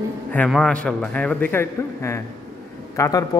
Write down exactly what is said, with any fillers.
হ্যাঁ মাশাআল্লাহ, হ্যাঁ এবার দেখা একটু, হ্যাঁ কাটার পর